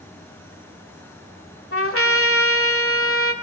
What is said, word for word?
(no speech)